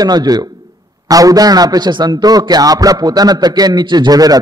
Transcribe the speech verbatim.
ન જોયો. આ ઉદાહરણ આપે છે સંતો કે આપણા પોતાના તકિયા નીચે ઝવેરાત